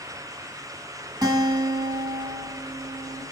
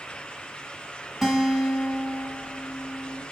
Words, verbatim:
(no speech)